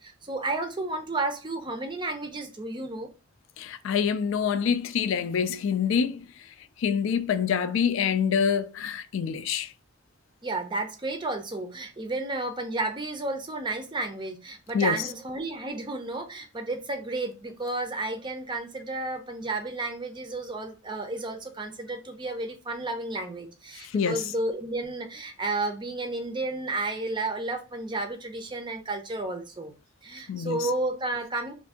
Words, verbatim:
So I also want to ask you, how many languages do you know? I am know only three languages: Hindi, Hindi, Punjabi, and uh, English. Yeah, that's great also. Even uh, Punjabi is also a nice language, but I'm Yes. sorry, I don't know. But it's a great because I can consider Punjabi language is also, uh, is also considered to be a very fun-loving language because Yes. the Indian, uh, being an Indian, I lo- love Punjabi tradition and culture also. Yes. So, uh, coming